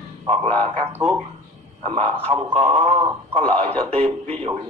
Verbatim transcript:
hoặc là các thuốc mà không có có lợi cho tim, ví dụ như